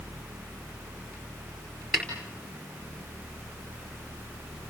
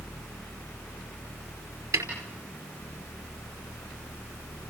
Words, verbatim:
(no speech)